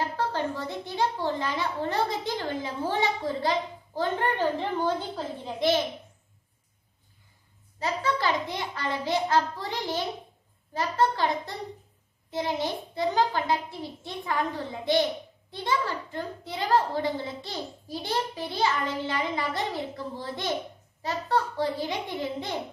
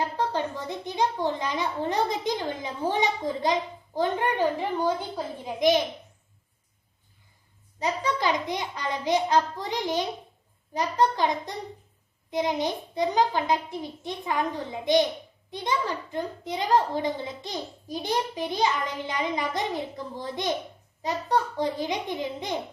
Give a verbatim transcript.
வெப்பப்படும் போது திடப்பொருளான உலோகத்தில் உள்ள மூலக்கூறுகள் ஒன்றோடொன்று மோதிக்கொள்கிறது. வெப்ப கடத்தி அளவு அப்பொருளின் வெப்ப கடத்தும் திறனை தெர்மல் கண்டக்டிவிட்டி சார்ந்துள்ளது. திட மற்றும் திரவ ஊடகங்களுக்கு இடையே பெரிய அளவிலான நகர்வு இருக்கும் போது வெப்பம் ஒரு இடத்திலிருந்து